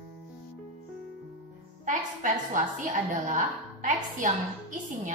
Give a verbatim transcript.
Teks persuasi adalah teks yang isinya